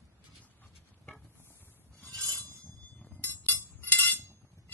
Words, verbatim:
(no speech)